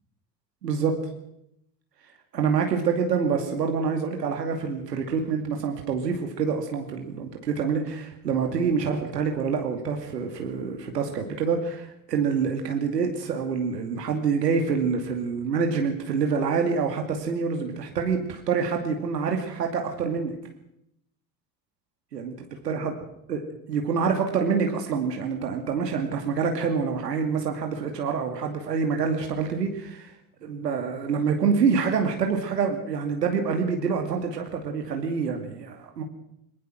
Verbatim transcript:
بالظبط. انا معاكي في ده جدا، بس برضه انا عايز اقول لك على حاجه في ال في الريكروتمنت مثلا، في التوظيف وفي كده اصلا، في ال- انت بتيجي تعملي لما تيجي، مش عارف قلتها لك ولا لا، او قلتها في في في تاسك قبل كده، ان الكانديديتس او ال- ال- حد جاي في ال في المانجمنت في الليفل عالي، او حتى السينيورز، بتحتاجي بتختاري حد يكون عارف حاجه اكتر منك. يعني انت بتختاري حد يكون عارف اكتر منك اصلا، مش يعني انت انت ماشي، انت في مجالك حلو، لو عاين مثلا حد في الاتش ار او حد في اي مجال اشتغلت فيه، ب... لما يكون في حاجه محتاجه في حاجه، يعني ده بيبقى ليه بيديله ادفانتج اكتر، ده بيخليه يعني